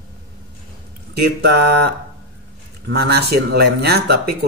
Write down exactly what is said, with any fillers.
kita manasin lemnya tapi